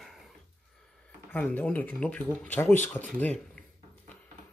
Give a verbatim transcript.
하는데 오늘 좀 높이고 자고 있을 것 같은데